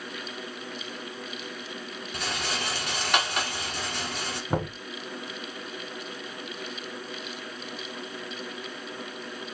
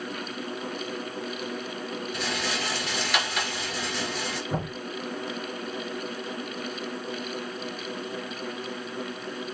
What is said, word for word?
(no speech)